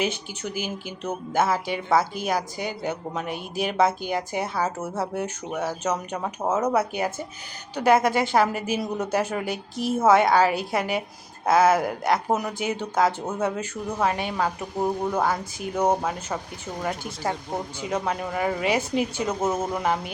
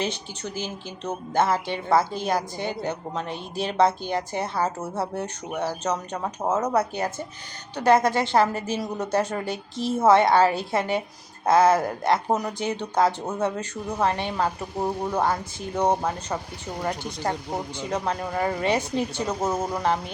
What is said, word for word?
বেশ কিছুদিন কিন্তু হাটের বাকি আছে, মানে ঈদের বাকি আছে, হাট ওইভাবে জমজমাট হওয়ারও বাকি আছে। তো দেখা যাক সামনের দিনগুলোতে আসলে কি হয়। আর এখানে এখনও যেহেতু কাজ ওইভাবে শুরু হয় নাই, মাত্র গরুগুলো আনছিল, মানে সব কিছু ওরা ঠিকঠাক করছিল, মানে ওরা রেস্ট নিচ্ছিল গরুগুলো নামিয়ে।